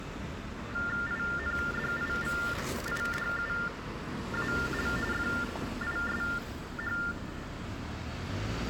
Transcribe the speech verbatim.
(no speech)